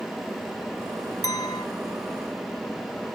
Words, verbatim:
(no speech)